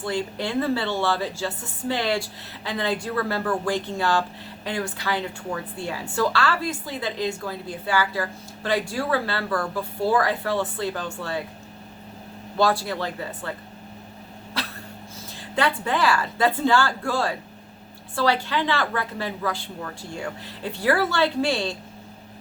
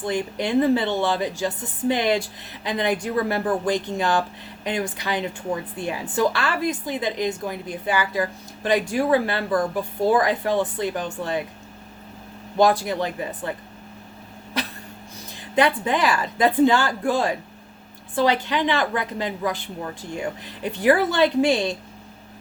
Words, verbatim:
sleep in the middle of it, just a smidge, and then I do remember waking up and it was kind of towards the end. So obviously that is going to be a factor, but I do remember before I fell asleep, I was like, watching it like this, like, that's bad. That's not good. So I cannot recommend Rushmore to you. If you're like me,